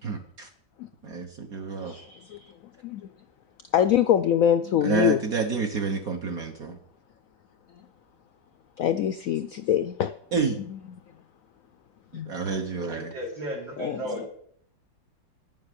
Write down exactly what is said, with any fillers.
It's okay, well. I didn't compliment you. Uh, today I didn't receive any compliment. Oh. I didn't see it today. Hey. I heard you. Right?